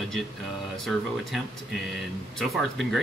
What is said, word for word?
budget uh, servo attempt, and so far it's been great.